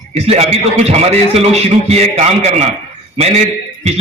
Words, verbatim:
इसलिए अभी तो कुछ हमारे जैसे लोग शुरू किए काम करना। मैंने